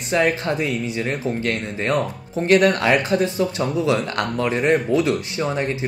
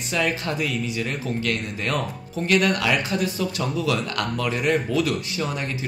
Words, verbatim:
엑스알 카드 이미지를 공개했는데요. 공개된 알카드 속 전국은 앞머리를 모두 시원하게